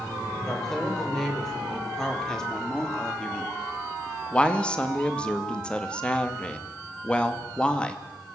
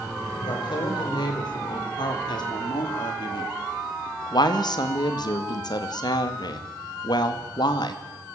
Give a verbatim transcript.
Park has one more argument. Why is Sunday observed instead of Saturday? Well, why?